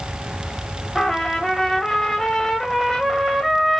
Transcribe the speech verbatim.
(no speech)